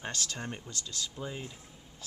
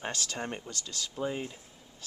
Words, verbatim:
Last time it was displayed,